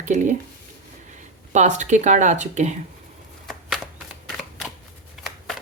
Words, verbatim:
के लिए पास्ट के कार्ड आ चुके हैं।